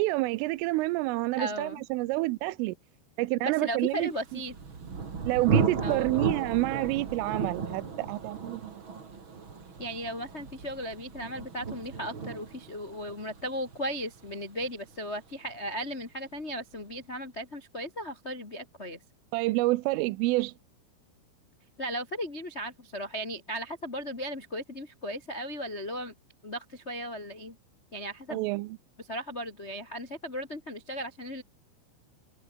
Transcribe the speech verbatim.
ايوه، ما هي كده كده مهمه، ما هو انا بشتغل اه عشان ازود دخلي. لكن انا بس لو في فرق بكلمك بسيط. لو جيتي اه تقارنيها مع بيئه العمل هت... هتعملي ايه؟ يعني لو مثلا في شغل بيئة العمل بتاعته مريحة أكتر، وفي ش... ومرتبه كويس بالنسبة لي، بس هو في ح... أقل من حاجة تانية بس بيئة العمل بتاعتها مش كويسة، هختار البيئة الكويسة. طيب لو الفرق كبير؟ لا لو فرق كبير مش عارفة بصراحة، يعني على حسب برضو البيئة اللي مش كويسة دي مش كويسة قوي، ولا اللي هو ضغط شوية ولا ايه، يعني على حسب. ايوه. بصراحة برضو يعني أنا شايفة برضو إن احنا بنشتغل عشان